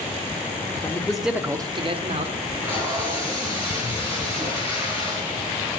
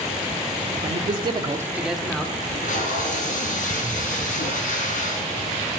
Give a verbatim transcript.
And it is difficult to get them out.